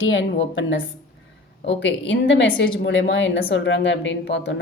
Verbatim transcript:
And openness. Okay, இந்த message மூலமா என்ன சொல்கிறாங்க அப்படின்னு பார்த்தோன்னா,